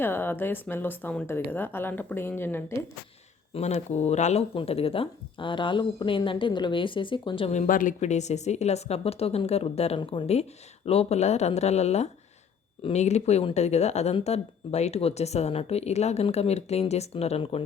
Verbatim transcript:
అదే స్మెల్ వస్తూ ఉంటుంది కదా. అలాంటప్పుడు ఏం చేయండి అంటే మనకు రాళ్ళ ఉప్పు ఉంటుంది కదా, ఆ రాళ్ళ ఉప్పుని ఏంటంటే ఇందులో వేసేసి కొంచెం విమ్ బార్ లిక్విడ్ వేసేసి ఇలా స్క్రబ్బర్తో కనుక రుద్దారనుకోండి, లోపల రంధ్రాలల్లో మిగిలిపోయి ఉంటుంది కదా, అదంతా బయటకు వచ్చేస్తుంది అన్నట్టు. ఇలా కనుక మీరు క్లీన్ చేసుకున్నారనుకోండి